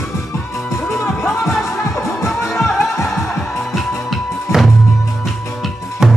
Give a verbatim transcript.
(no speech)